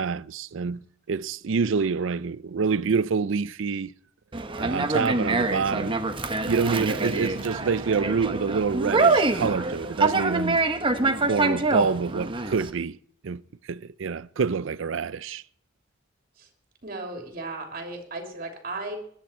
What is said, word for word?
times, and it's usually right, really beautiful, leafy. I've never been married, so I've never fed. You don't even. It, it's just basically a root like with a little red really? color to it. it I've never been married either. It's my first time too. Bulb of what oh, nice. could be, you know, could look like a radish. No, yeah, I I see. Like I